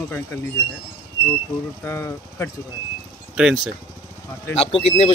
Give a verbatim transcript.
का कल जो है तो पूर्णतः कट चुका है ट्रेन से। हाँ, ट्रेन आपको कितने